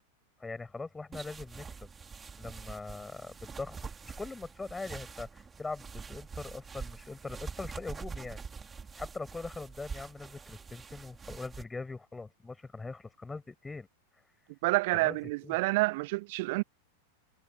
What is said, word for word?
يعني خلاص واحنا لازم نكسب لما بالضغط، مش كل الماتشات عادي. انت بتلعب ضد انتر اصلا، مش انتر انتر مش فريق هجومي يعني. حتى لو الكوره دخل قدام يا عم نزل كريستنسن ونزل جافي وخلاص، الماتش كان هيخلص، خمس دقيقتين. خد بالك انا خمس بالنسبه دقيقتين لي انا ما شفتش الانتر